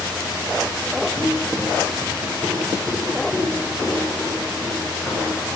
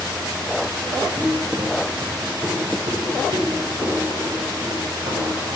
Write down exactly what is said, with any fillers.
(no speech)